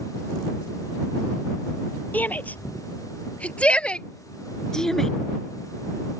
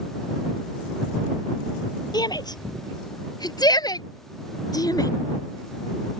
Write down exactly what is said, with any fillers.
Damn it! Damn it! Damn it!